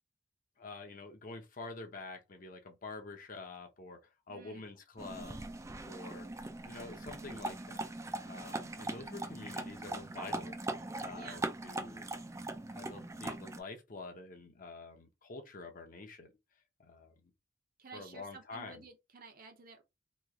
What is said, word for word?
Uh, you know, going farther back, maybe like a barber shop or a Mm. woman's club or, you know, something like that. Um, and those were communities that were vital, uh, Yeah. to, uh, the the the lifeblood and, um, culture of our nation, um, Can I for a share long something with time. you? Can I add to that?